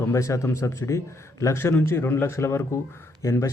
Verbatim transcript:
తొంభై శాతం సబ్సిడీ, లక్ష నుంచి రెండు లక్షల వరకు ఎనభై